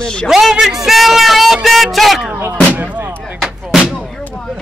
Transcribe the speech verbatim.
Roving Sailor, I'm Dan Tucker!